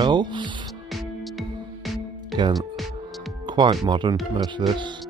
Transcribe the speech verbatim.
Again, quite modern, most of this.